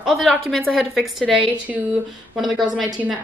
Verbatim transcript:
all the documents I had to fix today to one of the girls on my team that